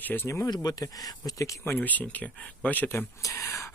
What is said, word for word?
величезні, можуть бути ось такі манюсінькі, бачите?